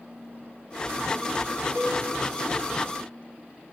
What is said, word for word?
(no speech)